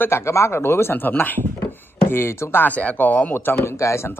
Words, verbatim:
tất cả các bác là đối với sản phẩm này thì chúng ta sẽ có một trong những cái sản phẩm